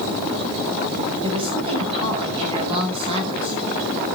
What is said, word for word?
There was something appalling in her long silence.